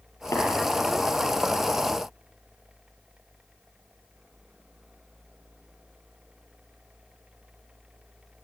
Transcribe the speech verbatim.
(no speech)